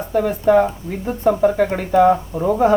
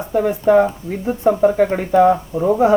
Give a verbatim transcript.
ಅಸ್ತವ್ಯಸ್ತ ವಿದ್ಯುತ್ ಸಂಪರ್ಕ ಕಡಿತ ರೋಗ